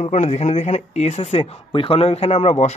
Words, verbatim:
যেখানে যেখানে এস আছে ওইখানে ওইখানে আমরা বসাবো।